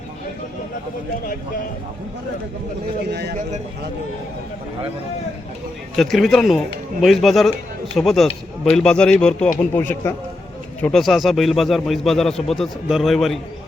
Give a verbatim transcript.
शेतकरी मित्रांनो, म्हैस बाजार सोबतच बैल बाजारही भरतो. आपण पाहू शकता छोटासा असा बैल बाजार म्हैस बाजारासोबतच दर रविवारी